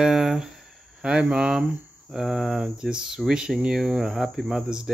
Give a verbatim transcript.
Uh, hi mom, uh, just wishing you a happy Mother's Day.